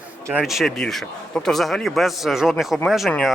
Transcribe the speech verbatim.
чи навіть ще більше. Тобто взагалі без жодних обмежень